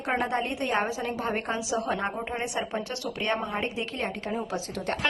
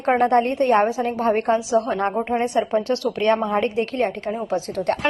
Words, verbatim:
करण्यात आली। तर यावेळेस अनेक भाविकांसह नागोठणे सरपंच सुप्रिया महाडिक देखील या ठिकाणी उपस्थित होत्या।